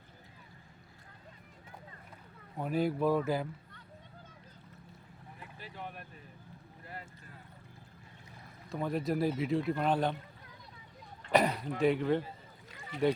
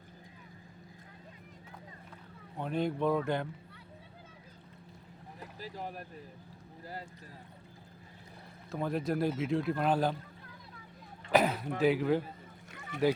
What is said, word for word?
অনেক বড় ড্যাম। তোমাদের জন্য এই ভিডিওটি বানালাম, দেখবে।